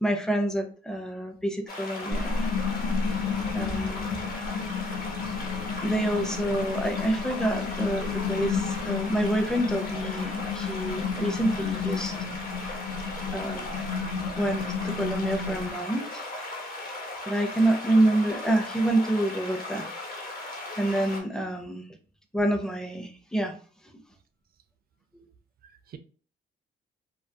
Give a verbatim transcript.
my friends that uh, visit Colombia. Um, they also, I, I forgot the, the place. Uh, my boyfriend told me he recently just uh, went to Colombia for a month, but I cannot remember. Ah, he went to Bogota, and then um, one of my yeah, He,